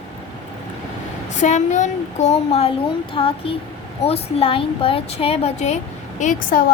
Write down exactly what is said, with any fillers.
Samuel को मालूम था कि उस लाइन पर छह बजे एक सवारी